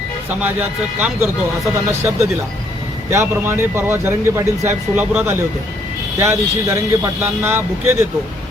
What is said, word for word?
समाजाचं काम करतो असा त्यांना शब्द दिला. त्याप्रमाणे परवा जरांगे पाटील साहेब सोलापुरात आले होते. त्या दिवशी जरांगे पाटलांना बुके देतो